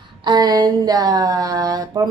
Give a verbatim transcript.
And uh, for